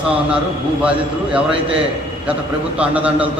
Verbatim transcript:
ఉన్నారు. భూ బాధితులు ఎవరైతే గత ప్రభుత్వ అండదండలతో